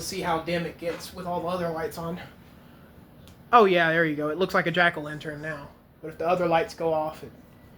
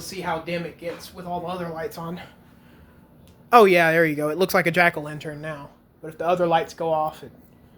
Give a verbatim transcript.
See how dim it gets with all the other lights on. Oh yeah, there you go. It looks like a jack-o'-lantern now. But if the other lights go off, it